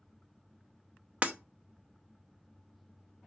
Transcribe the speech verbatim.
(no speech)